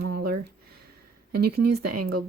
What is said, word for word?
smaller. And you can use the angled